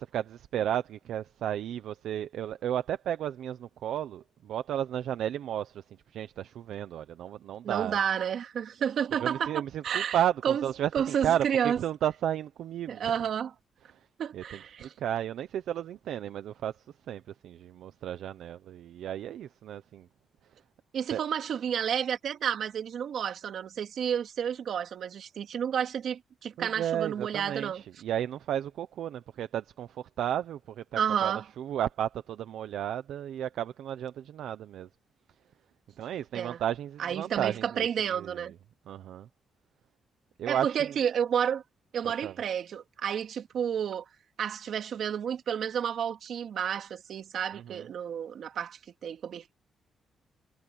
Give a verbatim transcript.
você ficar desesperado que quer sair, você. Eu, eu até pego as minhas no colo, boto elas na janela e mostro, assim, tipo, gente, tá chovendo, olha, não, não dá. Não dá, né? Porque eu me, sinto- eu me sinto culpado, como se Como, elas estivessem como assim, se as cara, por que que você não crianças. tá saindo comigo? Aham. E aí tem que explicar. E eu nem sei se elas entendem, mas eu faço isso sempre, assim, de mostrar a janela. E aí é isso, né, assim. E se for uma chuvinha leve, até dá, mas eles não gostam, né? Eu não sei se os seus gostam, mas o Stitch não gosta de, de ficar Pois na chuva é, no molhado, não. exatamente. E aí não faz o cocô, né? Porque tá desconfortável, porque tá com aquela Aham. chuva, a pata toda molhada e acaba que não adianta de nada mesmo. Então é isso, tem É. vantagens e Aí também fica desvantagens nisso prendendo, né? de. Aham. Eu É porque acho. aqui eu moro, eu Pode moro em falar. prédio. Aí, tipo, ah, se estiver chovendo muito, pelo menos é uma voltinha embaixo, assim, sabe? Que Uhum. no, na parte que tem cobertura